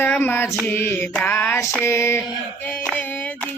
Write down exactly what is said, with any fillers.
સમજી ગાશે